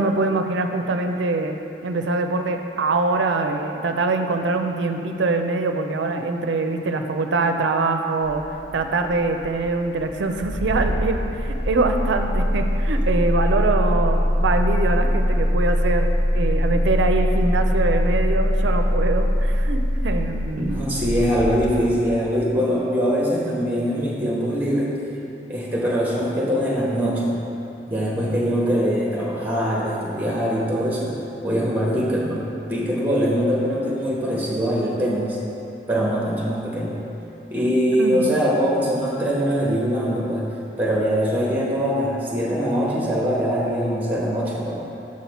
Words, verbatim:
Me puedo imaginar justamente empezar deporte ahora, y tratar de encontrar un tiempito en el medio, porque ahora entre, viste, la facultad, el trabajo, tratar de tener una interacción social es, es bastante. Eh, valoro, va, envidio a la gente que puede hacer, eh, a meter ahí el gimnasio en el medio, yo no puedo. No, sí, es algo difícil, es algo- bueno, yo a veces también en mis tiempos libres, este, pero eso más que todo en las noches, ya después que tengo que trabajar, de estudiar y todo eso, voy a jugar pickleball. Pickleball es un deporte muy parecido al tenis, pero a una cancha más pequeña. Y, o sea, puedo pasar unas tres horas allí jugando, pues, pero ya de eso hay que no, a las siete de la noche y salgo allá a las diez, once de la noche, pues.